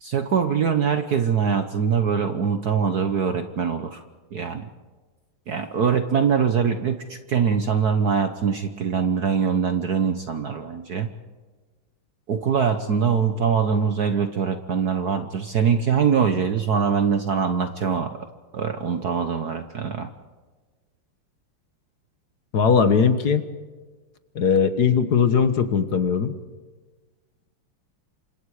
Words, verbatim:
Seko biliyorsun herkesin hayatında böyle unutamadığı bir öğretmen olur. Yani yani öğretmenler özellikle küçükken insanların hayatını şekillendiren, yönlendiren insanlar bence. Okul hayatında unutamadığımız elbet öğretmenler vardır. Seninki hangi hocaydı? Sonra ben de sana anlatacağım o öğre- unutamadığım öğretmenleri. Valla benimki e, ilkokul hocamı çok unutamıyorum.